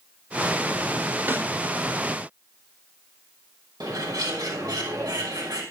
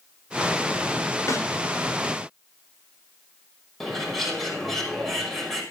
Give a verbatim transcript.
(no speech)